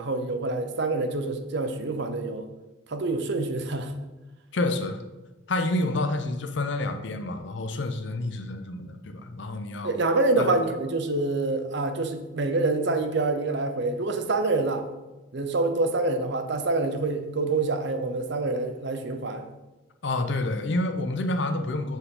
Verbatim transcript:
然后游回来，三个人就是这样循环的游，它都有顺序的。确实，它一个甬道它其实就分了两边嘛，然后顺时针、逆时针什么的，对吧？然后你要两个人的话，你可能就是啊，就是每个人站一边儿，一个来回。如果是三个人了，人稍微多三个人的话，那三个人就会沟通一下，哎，我们三个人来循环。啊，对对，因为我们这边好像都不用沟